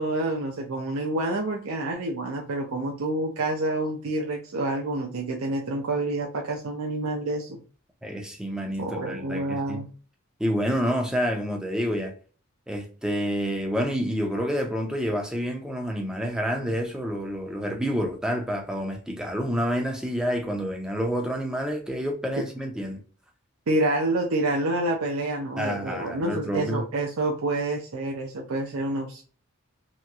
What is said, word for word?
Bueno, no sé, como una iguana, porque ah, la iguana, pero como tú cazas un T-Rex o algo, uno tiene que tener tronco de habilidad para cazar un animal de eso. Eh, sí, manito, Oh, verdad que sí. wow. Y bueno, no, o sea, como te digo ya, este, bueno, y, y yo creo que de pronto llevase bien con los animales grandes, eso, lo- lo- los herbívoros, tal, para domesticarlos, una vaina así ya, y cuando vengan los otros animales, que ellos peleen, ¿sí me entienden? Tirarlo, tirarlo a la pelea, ¿no? Eh, eh, Ajá, bueno, el eso, eso, propio. eso puede ser, eso puede ser una opción.